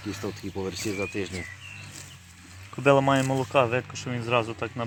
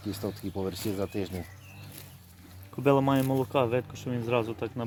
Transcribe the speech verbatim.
Який став такий по версі за тиждень. Кобила має молока, видно, що він зразу так набрав.